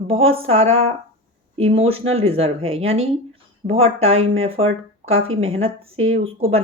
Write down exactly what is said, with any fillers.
बहुत सारा emotional reserve है, यानी बहुत टाइम, एफ़र्ट, काफ़ी मेहनत से उसको बना